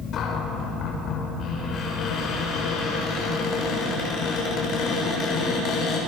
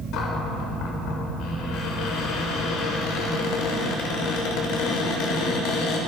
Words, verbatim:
(no speech)